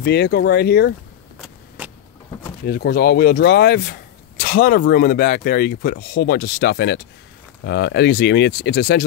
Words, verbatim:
vehicle right here. It is, of course, all-wheel drive. Ton of room in the back there. You can put a whole bunch of stuff in it. Uh, as you can see, I mean, it's it's essentially